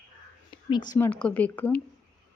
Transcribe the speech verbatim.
Mix ಮಾಡ್ಕೋಬೇಕು.